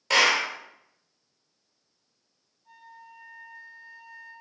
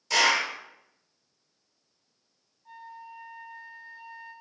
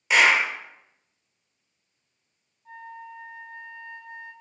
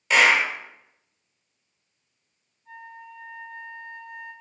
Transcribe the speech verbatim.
(no speech)